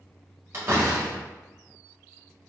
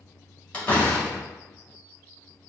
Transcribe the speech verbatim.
(no speech)